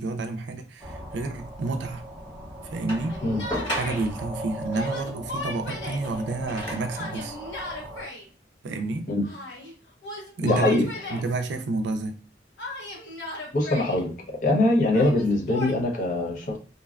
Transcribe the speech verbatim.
بيقعد عليهم حاجة غير متعة، فاهمني؟ مم. حاجة بيلتقوا فيها، إنما برضه في طبقات تانية واخداها كمكسب بس، فاهمني؟ مم. ده أنت حقيقي. أنت بقى شايف الموضوع إزاي؟ بص انا هقول لك، يعني يعني انا بالنسبه لي انا كشخص